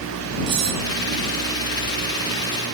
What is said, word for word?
(no speech)